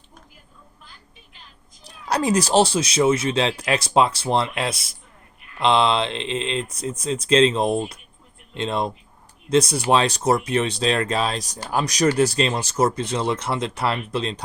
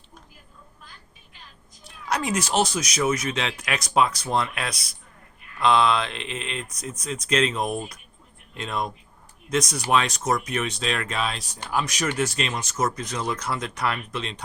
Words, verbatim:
I mean, this also shows you that Xbox One S, uh, it's it's it's getting old. You know, this is why Scorpio is there, guys. I'm sure this game on Scorpio is gonna look hundred times, billion times.